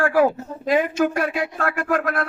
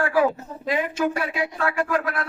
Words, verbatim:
को एक चुप करके ताकतवर बनाना